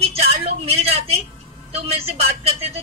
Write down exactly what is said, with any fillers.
चार लोग मिल जाते तो मेरे से बात करते तो